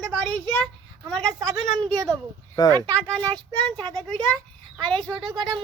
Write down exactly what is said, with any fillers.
বাড়ি এসে আমার কাছে চাবেন আমি দিয়ে দেবো আর টাকা নেসবেন সাথে কইরা আর এই ছোট কটা